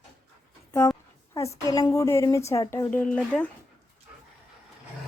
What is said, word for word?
ഹസ്കിയെല്ലാം കൂടി ഒരുമിച്ചാട്ടോ ഇവിടെ ഉള്ളത്.